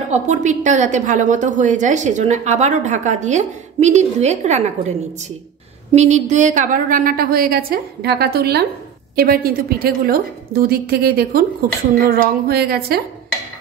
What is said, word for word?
অপর পিঠটাও যাতে ভালো মতো হয়ে যায় সেজন্য আবারও ঢাকা দিয়ে মিনিট দুয়েক রান্না করে নিচ্ছি। মিনিট দুয়েক আবারও রান্নাটা হয়ে গেছে, ঢাকা তুললাম। এবার কিন্তু পিঠেগুলো দুদিক থেকেই দেখুন খুব সুন্দর রং হয়ে গেছে।